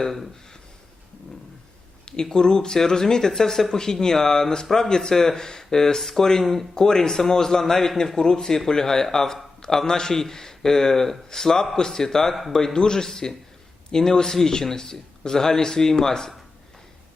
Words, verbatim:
і корупція. Розумієте, це все похідні, а насправді це корінь, корінь самого зла навіть не в корупції полягає, а в, а в нашій е, слабкості, так, байдужості і неосвіченості в загальній своїй масі.